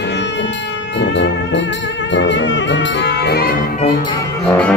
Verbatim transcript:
(no speech)